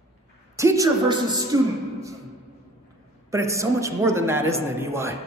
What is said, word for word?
Teacher versus student. But it's so much more than that, isn't it, E Y?